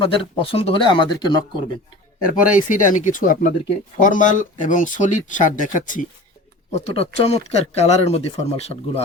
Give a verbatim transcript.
আপনাদের পছন্দ হলে আমাদেরকে নক করবেন। এরপরে এই সাইডে আমি কিছু আপনাদেরকে ফর্মাল এবং সলিড শার্ট দেখাচ্ছি, কতটা চমৎকার কালারের মধ্যে ফর্মাল শার্টগুলো।